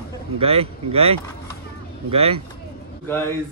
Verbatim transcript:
गए गए गए गाइस